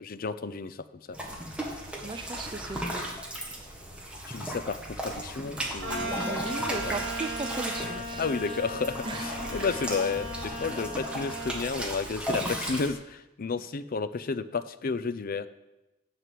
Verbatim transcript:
J'ai déjà entendu une histoire comme ça. Moi, je pense que c'est vrai. Tu dis ça par contradiction ou... par toute contradiction. Ah oui, d'accord. Eh ben, c'est vrai. Des proches de patineuse Sonia ont agressé la patineuse Nancy pour l'empêcher de participer aux Jeux d'hiver.